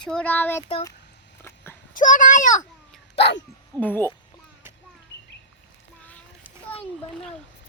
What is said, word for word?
ચોર આવે તો ચોર આયો બુઓ કોણ બનાવ